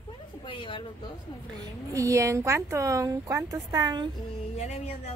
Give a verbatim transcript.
Bueno, se puede llevar los dos, no hay problema. ¿Y en cuánto, en cuánto están? Eh, ya le había dado